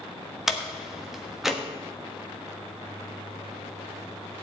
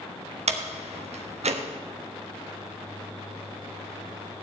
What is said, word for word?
(no speech)